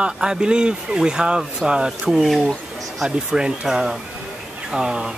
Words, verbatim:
I believe we have uh, two uh, different uh, uh,